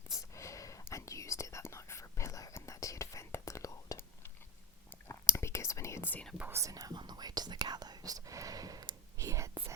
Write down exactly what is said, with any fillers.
and used it that night for a pillow, and that he had offended the Lord. Because when he had seen a poor sinner on the way to the gallows, he had said,